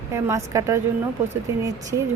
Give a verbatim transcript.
মাছ কাটার জন্য প্রস্তুতি নিচ্ছি।